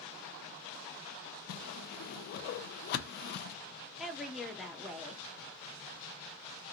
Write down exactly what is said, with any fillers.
Every year that way.